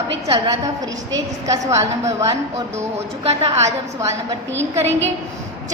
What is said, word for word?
Topic चल रहा था फरिश्ते, जिसका सवाल नंबर वन और दो हो चुका था। आज हम सवाल नंबर तीन करेंगे।